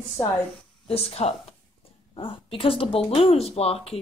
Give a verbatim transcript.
inside this cup. Uh, because the balloon's blocking